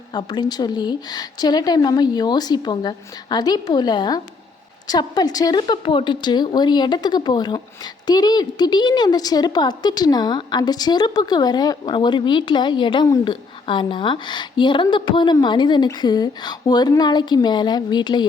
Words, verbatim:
அப்படின்னு சொல்லி சில டைம் நம்ம யோசிப்போங்க. அதே போல் செப்பல் செருப்பை போட்டுட்டு ஒரு இடத்துக்கு போகிறோம். திடீ திடீர்னு அந்த செருப்பை அத்துட்டுனா அந்த செருப்புக்கு வர ஒரு வீட்டில் இடம் உண்டு. ஆனால் இறந்து போன மனிதனுக்கு ஒரு நாளைக்கு மேலே வீட்டில்